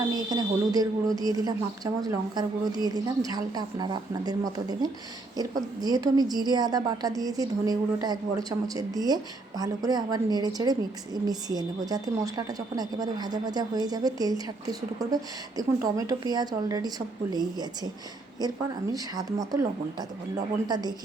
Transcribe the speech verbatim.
আমি এখানে হলুদের গুঁড়ো দিয়ে দিলাম হাফ চামচ, লঙ্কার গুঁড়ো দিয়ে দিলাম, ঝালটা আপনারা আপনাদের মতো দেবেন। এরপর যেহেতু আমি জিরে আদা বাটা দিয়েছি, ধনে গুঁড়োটা এক বড় চামচের দিয়ে ভালো করে আবার নেড়ে চেড়ে মিক্স মিশিয়ে নেব, যাতে মশলাটা যখন একেবারে ভাজা ভাজা হয়ে যাবে, তেল ছাড়তে শুরু করবে। দেখুন টমেটো পেঁয়াজ অলরেডি সব গলেই গেছে। এরপর আমি স্বাদ মতো লবণটা দেবো, লবণটা দেখে